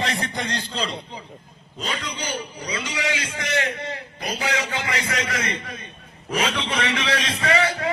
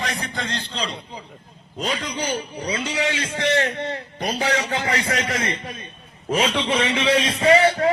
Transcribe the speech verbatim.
పైసా తీసుకోడు. ఓటుకు రెండు వేలు ఇస్తే తొంభై ఒక్క పైసా అవుతుంది. ఓటుకు రెండు వేలు ఇస్తే